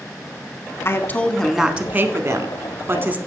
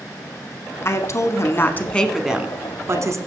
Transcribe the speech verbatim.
I have told him not to pay for them, but to